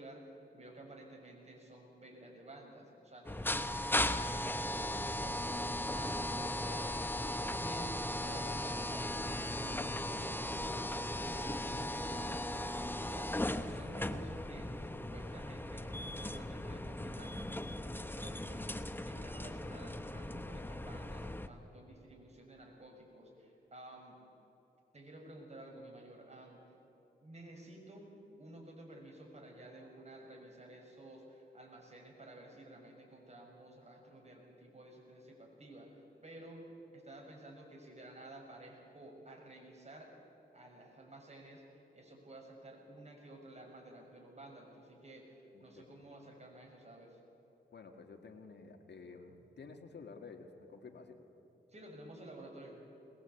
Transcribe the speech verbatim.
veo que aparentemente son peleas de bandas. O sea, no... distribución de narcóticos. Um, te quiero preguntar algo, mi mayor. Um, necesito uno que otro permiso para ya de una revisar esos almacenes para ver si realmente encontramos rastros de algún tipo de sustancia psicoactiva, pero estaba pensando que si de la nada aparezco a revisar a los almacenes, eso puede saltar una que otra alarma de, la, de los vándalos, así que no sé cómo acercarme a eso, ¿sabes? Bueno, pues yo tengo una idea. Eh, ¿tienes un celular de ellos? ¿Me confirmas? Sí, sí, lo tenemos en el laboratorio.